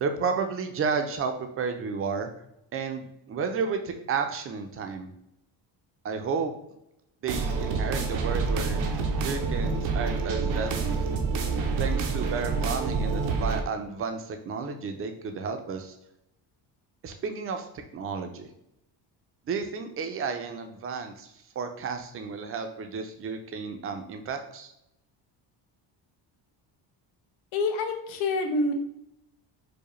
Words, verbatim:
They probably judge how prepared we were and whether we took action in time. I hope they inherit the world where hurricanes aren't as deadly. Thanks to better planning and advi- advanced technology, they could help us. Speaking of technology, do you think A I and advanced forecasting will help reduce hurricane um, impacts? A I could